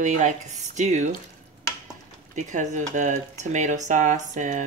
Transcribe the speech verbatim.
really like a stew because of the tomato sauce and